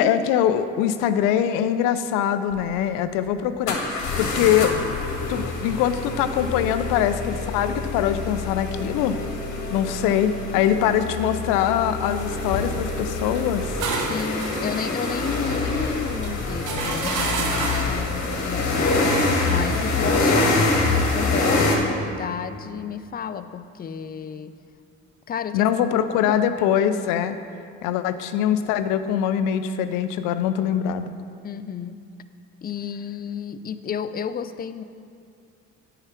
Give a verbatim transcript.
É que é o, o Instagram é engraçado, né? Até vou procurar. Porque tu, enquanto tu tá acompanhando, parece que ele sabe que tu parou de pensar naquilo. Não sei. Aí ele para de te mostrar as histórias das pessoas. Sim, eu nem... Eu nem... Porque, cara, eu tinha... Não, vou procurar depois, é. Ela tinha um Instagram com um nome meio diferente, agora não tô lembrada. Uhum. E, e eu, eu gostei